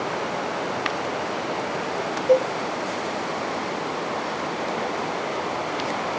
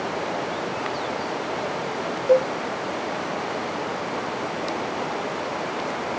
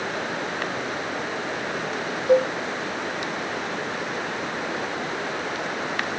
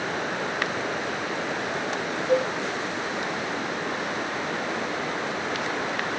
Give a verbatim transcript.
(no speech)